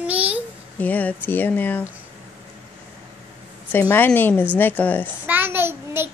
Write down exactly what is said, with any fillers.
Me? Yeah, it's you now. Say, my name is Nicholas. My name is Nicholas.